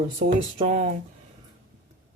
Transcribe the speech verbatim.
So it's strong.